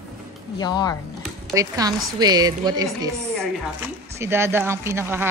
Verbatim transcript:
yarn. It comes with, what is this? Are you happy? Si Dada ang pinaka